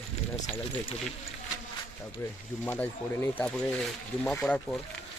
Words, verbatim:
এখানে সাইকেল রেখে দিই, তারপরে জুম্মাটা পরে নিই। তারপরে জুম্মা পড়ার পর